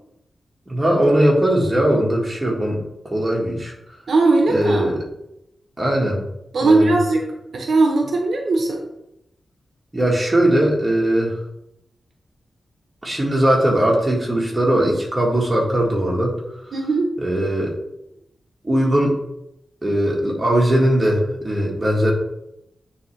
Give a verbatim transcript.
Ha, onu yaparız ya. Onda bir şey yok. Onun kolay bir iş. Aa, öyle Ee, mi? aynen. Bana Yani birazcık şey anlatabilir misin? ya şöyle e, şimdi zaten artı eksi uçları var. İki kablo sarkar duvardan. Hı hı. Ee, uygun e, avizenin de e, benzer